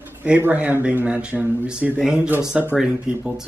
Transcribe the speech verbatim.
Abraham being mentioned. We see the angels separating people